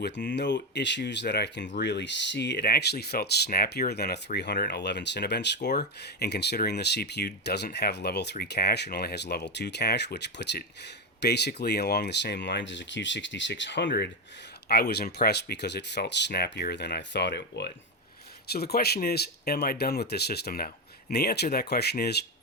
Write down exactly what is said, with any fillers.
with no issues that I can really see. It actually felt snappier than a three hundred eleven Cinebench score, and considering the C P U doesn't have level three cache, it only has level two cache, which puts it basically along the same lines as a Q sixty-six hundred, I was impressed because it felt snappier than I thought it would. So the question is, am I done with this system now? And the answer to that question is